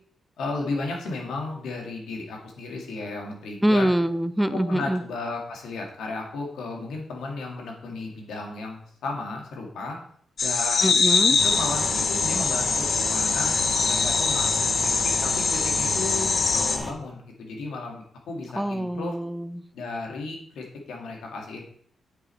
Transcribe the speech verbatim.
Eee, lebih banyak sih memang dari diri aku sendiri sih ya yang nge-trigger. Mmm, Aku mhm pernah mhm. coba kasih lihat karya aku ke mungkin temen yang menekuni bidang yang sama, serupa, dan Mhm. itu malah itu sebenarnya membantu di mana mereka tuh ngasih kritik, tapi kritiknya itu, eee, membangun gitu. Jadi malah aku bisa improve Oh. dari kritik yang mereka kasih itu.